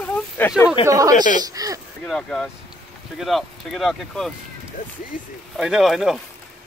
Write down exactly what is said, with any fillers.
Oh gosh. Check it out, guys. Check it out. Check it out. Get close. That's easy. I know, I know.